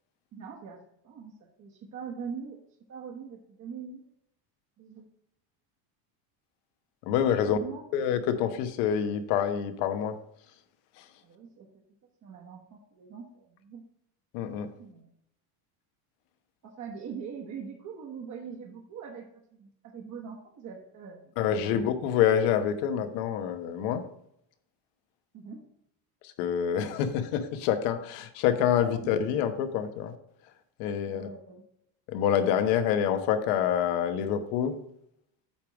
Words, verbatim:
Non, j'y reste pas, hein, ça fait, je suis pas revenue, je suis pas revenue depuis deux mille dix-huit. Oui, mais raison Effectivement, euh, que ton fils euh, il parle, il parle moins. ah oui, c'est c'est sûr, si on a l'enfant tous les ans, c'est bien. Mm, mm. Enfin, et, et- et du coup, vous, vous voyagez beaucoup avec, votre- avec vos enfants, vous êtes, euh, Euh, j'ai beaucoup voyagé avec eux maintenant, euh, moins, mhm. parce que chacun, chacun vit ta vie un peu, quoi, tu vois. Et, euh, Euh, et bon, la dernière, elle est en fac à Liverpool.